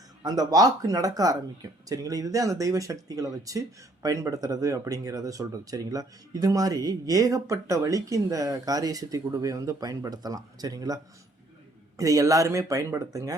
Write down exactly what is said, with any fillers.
அந்த வாக்கு நடக்க ஆரம்பிக்கும். சரிங்களா, இதுதான் அந்த தெய்வ சக்திகளை வச்சு பயன்படுத்துறது அப்படிங்கிறத சொல்கிறது. சரிங்களா, இது மாதிரி ஏகப்பட்ட வழிக்கு இந்த காரிய சித்தி குடுவையை வந்து பயன்படுத்தலாம். சரிங்களா, இதை எல்லாருமே பயன்படுத்துங்க.